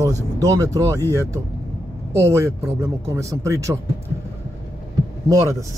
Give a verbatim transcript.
Dolazimo do metroa i eto, ovo je problem o kome sam pričao. Mora da se